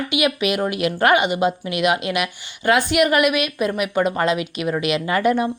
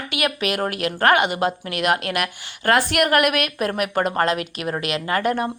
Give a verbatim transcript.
நாட்டிய பேரொளி என்றால் அது பத்மினி தான் என ரசிகர்களவே பெருமைப்படும் அளவிற்கு இவருடைய நடனம்